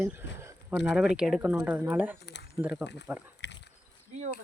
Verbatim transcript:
ஒரு நடவடிக்கை எடுக்கணுன்றதுனால வந்திருக்கோம். பாருங்கள்.